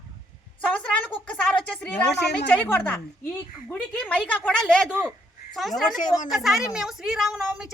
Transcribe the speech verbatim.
సంవత్సరానికి ఒక్కసారి వచ్చే శ్రీరామనవమి చేయకూడదా? ఈ గుడికి మైకా కూడా లేదు. సంవత్సరానికి ఒక్కసారి మేము శ్రీరామనవమి